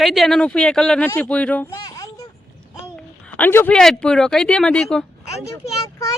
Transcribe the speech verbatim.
કઈ દે નાનું ફિયા કલર નથી પૂર્યો અંજુ ફિયા જ પૂર્યો કઈ દે માં દીકો